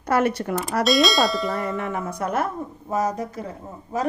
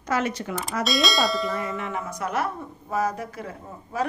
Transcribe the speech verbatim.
தாளிச்சுக்கலாம். அதையும் பார்த்துக்கலாம் என்னென்ன மசாலா வதக்குற வறு